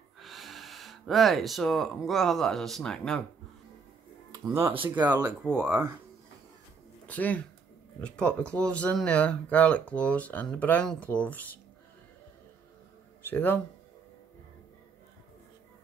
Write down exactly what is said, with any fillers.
Right, so I'm going to have that as a snack now. And that's the garlic water. See? Just pop the cloves in there, garlic cloves and the brown cloves. See them?